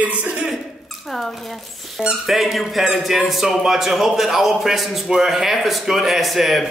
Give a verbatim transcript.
Oh, yes. Thank you, Pat and Jen, so much. I hope that our presents were half as good as uh,